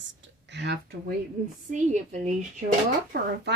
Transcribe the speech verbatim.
have to wait and see if any show up or if I